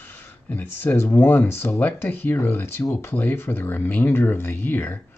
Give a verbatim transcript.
And it says, one, select a hero that you will play for the remainder of the year.